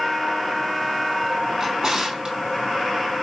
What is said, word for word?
(no speech)